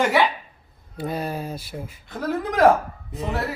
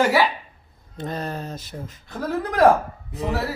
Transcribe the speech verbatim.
آه شوف خلي له النمره صوني